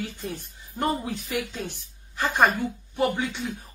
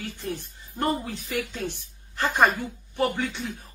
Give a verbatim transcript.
things, not with fake things. How can you publicly